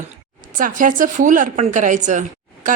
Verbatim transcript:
चाफ्याचं फूल अर्पण करायचं.